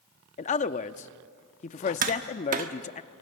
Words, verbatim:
In other words, he prefers death and murder due to